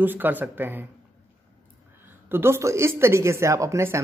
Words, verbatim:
Use कर सकते हैं। तो दोस्तों इस तरीके से आप अपने